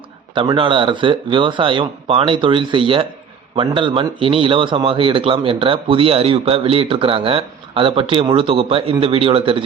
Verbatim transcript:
தமிழ்நாடு அரசு விவசாயம் பானை தொழில் செய்ய வண்டல் மண் இனி இலவசமாக எடுக்கலாம் என்ற புதிய அறிவிப்பை வெளியிட்டிருக்கிறாங்க. அதை பற்றிய முழு தொகுப்பை இந்த வீடியோவில் தெரிஞ்சு